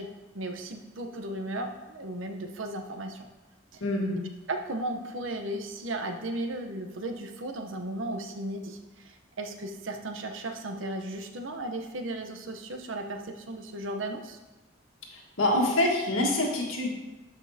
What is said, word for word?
mais aussi beaucoup de rumeurs ou même de fausses informations. Mmh. Je ne sais pas comment on pourrait réussir à démêler le vrai du faux dans un moment aussi inédit. Est-ce que certains chercheurs s'intéressent justement à l'effet des réseaux sociaux sur la perception de ce genre d'annonces ? Bah, en fait, l'incertitude